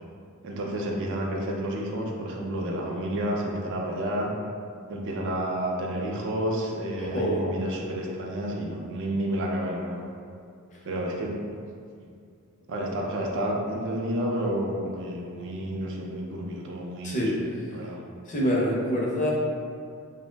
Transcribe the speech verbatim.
Entonces empiezan a crecer los hijos, por ejemplo, de la familia, se empiezan a rayar, empiezan a tener hijos, eh, hay Jo. movidas súper extrañas y no, ni, ni me la acabé nunca. Pero es que, a ver, está, o sea, está entretenida, pero como que muy, no sé, muy turbio, todo muy Sí, oscuro, la verdad. sí me recuerda